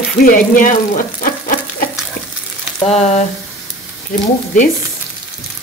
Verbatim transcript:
uh, remove this